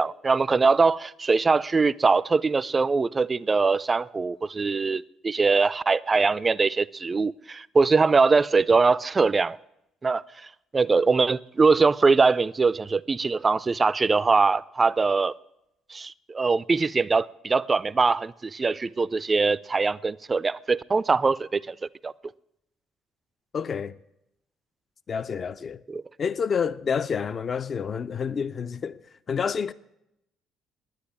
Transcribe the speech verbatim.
因为我们可能要到水下去找特定的生物、特定的珊瑚，或是一些海海洋里面的一些植物，或是他们要在水中要测量。那那个我们如果是用 free diving 自由潜水闭气的方式下去的话，它的呃我们闭气时间比较比较短，没办法很仔细的去做这些采样跟测量，所以通常会用水肺潜水比较多。OK， 了解了解。哎，这个聊起来还蛮高兴的，我很很很很高兴。